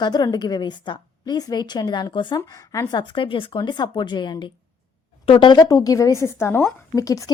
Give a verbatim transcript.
కాదు రెండు give away ఇస్తా. ప్లీజ్ వెయిట్ చేయండి దానికోసం అండ్ సబ్స్క్రైబ్ చేసుకోండి, సపోర్ట్ చేయండి. టోటల్గా టూ గివ్ అవేస్ ఇస్తాను. మీ కిడ్స్కి